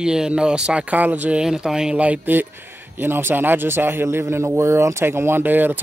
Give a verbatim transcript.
Yeah, no psychology or anything like that. You know what I'm saying? I just out here living in the world. I'm taking one day at a time.